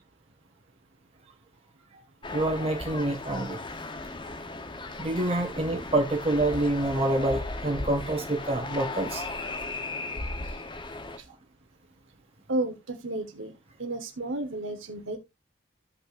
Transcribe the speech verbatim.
You are making me hungry. Did you have any particularly memorable encounters with the locals? Oh, definitely. In a small village in Big